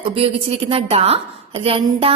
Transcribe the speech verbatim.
ഉപയോഗിച്ചിരിക്കുന്ന ഡ രണ്ടാം